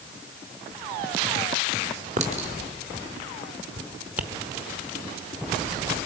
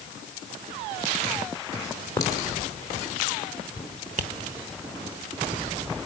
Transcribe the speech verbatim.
(no speech)